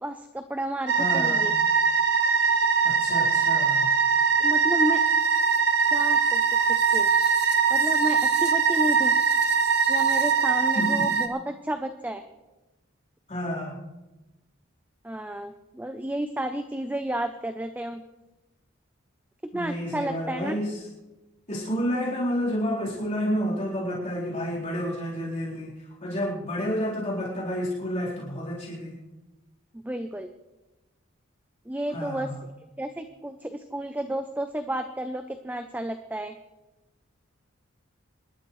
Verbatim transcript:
बस कपड़ा मार के चली हाँ। गई। अच्छा अच्छा। मतलब मैं क्या सोचूं खुद के, मतलब मैं अच्छी बच्ची नहीं थी या मेरे सामने जो बहुत अच्छा बच्चा है। हाँ। हाँ, बस यही सारी चीजें याद कर रहे थे हम। कितना नहीं अच्छा सही बात लगता है ना। भाई। स्कूल लाइफ में मतलब जब आप स्कूल लाइफ में होते हो तब लगता है कि भाई बड़े हो जाएं जल्दी जल्दी। और जब बड़े हो जाते हो तब लगता है भाई स्कूल लाइफ तो बहुत अच्छी थी। बिल्कुल। ये तो बस हाँ। जैसे कुछ स्कूल के दोस्तों से बात कर लो कितना अच्छा लगता है।